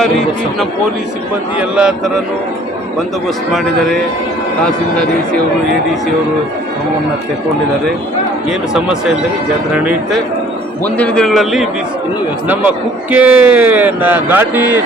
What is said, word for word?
ರೀತಿ ನಮ್ಮ ಪೊಲೀಸ್ ಸಿಬ್ಬಂದಿ ಎಲ್ಲ ಥರನೂ ಬಂದೋಬಸ್ತ್ ಮಾಡಿದ್ದಾರೆ. ತಹಸೀಲ್ದಾರ್ ಡಿ ಸಿ ಅವರು ಎ ಡಿ ಸಿ ಅವರು ಕ್ರಮವನ್ನು ತೆಗೆದುಕೊಂಡಿದ್ದಾರೆ. ಏನು ಸಮಸ್ಯೆ ಇಲ್ಲದೆ ಜಾತ್ರೆ ನಡೆಯುತ್ತೆ. ಮುಂದಿನ ದಿನಗಳಲ್ಲಿ ನಮ್ಮ ಕುಕ್ಕೆ ಘಾಟಿ